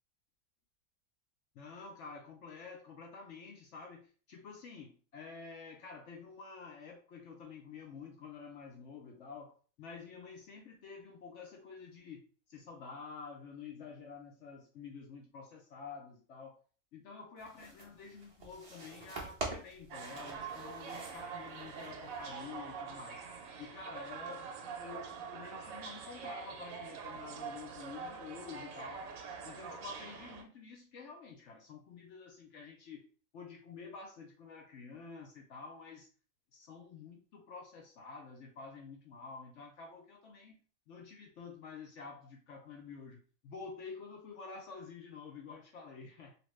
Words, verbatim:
Não, cara, completo, completamente, sabe? Tipo assim, é, cara, teve uma época que eu também comia muito quando era mais novo e tal, mas minha mãe sempre teve um pouco essa coisa de ser saudável, não exagerar nessas comidas muito processadas e tal. Então eu fui aprendendo desde muito novo também a comer bem, tá ligado? Tipo, não, não ficar comendo muita porcaria e tudo mais. E, cara, é, eu simplesmente sempre não voltava para um determinado momento ali, até hoje e tal. Então, tipo, eu aprendi muito nisso, porque realmente, cara, são comidas assim que a gente pôde comer bastante quando era criança e tal, mas são muito processadas e fazem muito mal. Então acabou que eu também não tive tanto mais esse hábito de ficar comendo miojo. Voltei quando eu fui morar sozinho de novo, igual eu te falei.